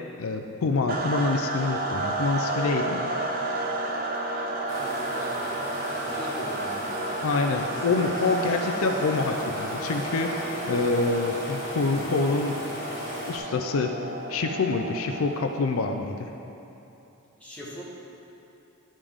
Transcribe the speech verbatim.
Ee, Puma, Puma'nın ismini unuttum. Puma'nın ismi neydi? Aynen. O, o gerçekten o mu hakikaten? Çünkü e, Pu'nun ustası Shifu muydu? Shifu Kaplumbağa mıydı? Shifu